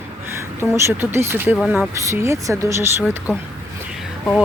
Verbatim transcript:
тому що туди-сюди вона псується дуже швидко.